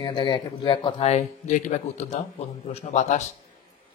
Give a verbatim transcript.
এখানে দেখো একের দু এক কথায় দু একটি বাক্যে উত্তর দাও। প্রথম প্রশ্ন, বাতাস